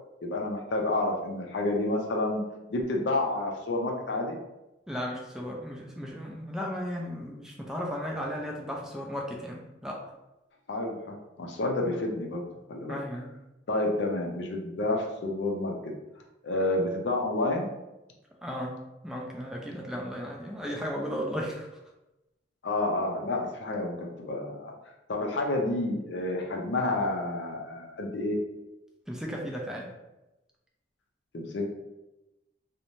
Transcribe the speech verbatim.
يبقى أنا محتاج أعرف إن الحاجة دي مثلا دي بتتباع في سوبر ماركت عادي. لا مش سوبر مش مش لا ما يعني مش متعرف على عليها اللي هي تتباع في السوبر ماركت يعني، لا. حلو حلو، ما السؤال ده بيفيدني برضه، خلي بالك. ايوه. طيب تمام، مش بتتباع في السوبر ماركت. آه بتتباع أونلاين. اه ممكن اكيد هتلاقي اونلاين عادي، اي حاجه موجوده اونلاين. اه اه لا، بس في حاجة ممكن تبقى. طب الحاجة دي آه حجمها قد إيه؟ تمسكها في ايدك عادي. تمسك